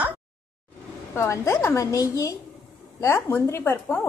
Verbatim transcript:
இப்போ வந்து நம்ம நெய்யில முந்திரி பருப்பும்